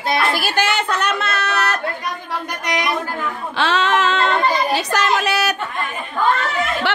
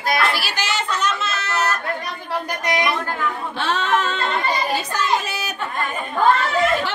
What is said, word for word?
Sige te, salamat. Ah, next time ulit.